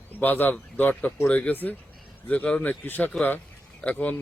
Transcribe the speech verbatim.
বাজার দরটা পড়ে গেছে, যে কারণে কৃষকরা এখন